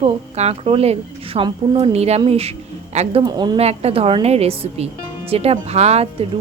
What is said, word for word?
কাঁকরোলের সম্পূর্ণ নিরামিষ একদম অন্য একটা ধরনের রেসিপি, যেটা ভাত